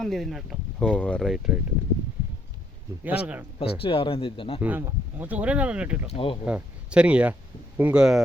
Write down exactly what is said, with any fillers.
ಓ right right first ஆறாம் தேதி தானே ஆமா மொத்தம் ஒரே நாள் நட்டுட்டோம் ஓ சரிங்கய்யா உங்கள்